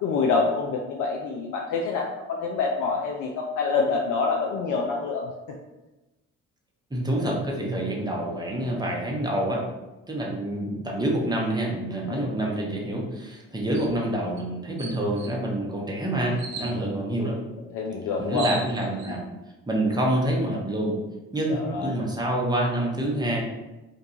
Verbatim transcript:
Cứ vùi đầu vào công việc như vậy thì bạn thấy thế nào? Bạn có thấy mệt mỏi hay gì không? Hay là lần đợt đó là vẫn nhiều năng lượng? Ừm, thú thật cái thì thời gian đầu khoảng, a, vài tháng đầu á, tức là, ừm, tầm dưới một năm đi ha, à, nói một năm cho dễ hiểu, thì dưới một năm đầu mình thấy bình thường, thật ra mình còn trẻ mà, năng lượng còn nhiều lắm, Thấy bình thường, đúng cứ không? làm cứ làm làm, mình không thấy mệt luôn. Nhưng Hiểu nhưng rồi. mà sau qua năm thứ hai